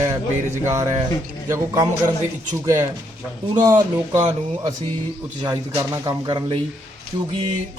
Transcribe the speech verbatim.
ਹੈ, ਬੇਰੁਜ਼ਗਾਰ ਹੈ ਜਾਂ ਕੋਈ ਕੰਮ ਕਰਨ ਦੇ ਇੱਛੁਕ ਹੈ, ਉਹਨਾਂ ਲੋਕਾਂ ਨੂੰ ਅਸੀਂ ਉਤਸ਼ਾਹਿਤ ਕਰਨਾ ਕੰਮ ਕਰਨ ਲਈ, ਕਿਉਂਕਿ